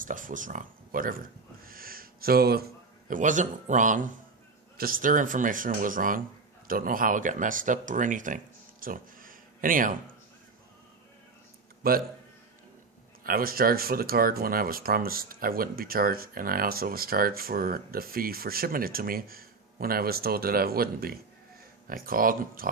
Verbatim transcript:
stuff was wrong, whatever. So it wasn't wrong, just their information was wrong. Don't know how it got messed up or anything. So anyhow, but I was charged for the card when I was promised I wouldn't be charged, and I also was charged for the fee for shipping it to me when I was told that I wouldn't be. I called, talked